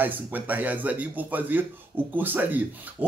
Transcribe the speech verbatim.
cinquenta reais ali, vou fazer o curso ali.